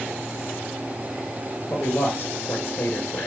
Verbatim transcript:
What we want, or it's catered for.